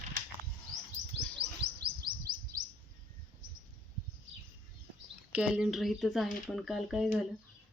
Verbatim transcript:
calendar इथंच आहे, पण काल काय झालं